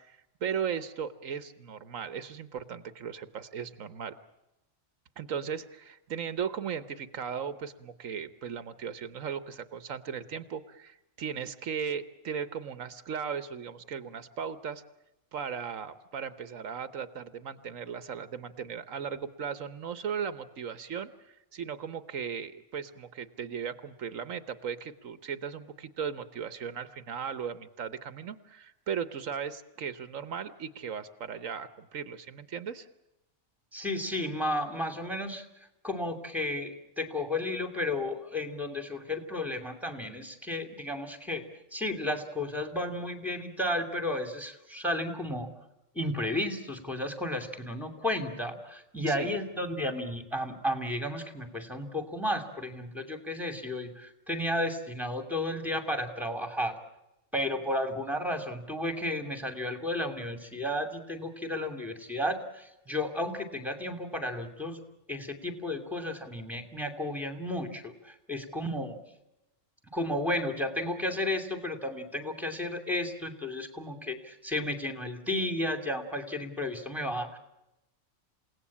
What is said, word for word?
pero esto es normal, eso es importante que lo sepas, es normal. Entonces, teniendo como identificado, pues como que pues, la motivación no es algo que está constante en el tiempo, tienes que tener como unas claves o digamos que algunas pautas para, para empezar a tratar de mantenerlas, a la- de mantener a largo plazo no solo la motivación, sino como que, pues como que te lleve a cumplir la meta. Puede que tú sientas un poquito de desmotivación al final o a mitad de camino, pero tú sabes que eso es normal y que vas para allá a cumplirlo, ¿sí me entiendes? Sí, sí, ma- más o menos como que te cojo el hilo, pero en donde surge el problema también es que, digamos que sí, las cosas van muy bien y tal, pero a veces salen como imprevistos, cosas con las que uno no cuenta. Y ahí Sí, es donde a mí, a, a mí digamos que me cuesta un poco más. Por ejemplo, yo qué sé, si hoy tenía destinado todo el día para trabajar, pero por alguna razón tuve que, me salió algo de la universidad y tengo que ir a la universidad. Yo, aunque tenga tiempo para los dos, ese tipo de cosas a mí me, me agobian mucho. Es como, como, bueno, ya tengo que hacer esto, pero también tengo que hacer esto, entonces como que se me llenó el día, ya cualquier imprevisto me va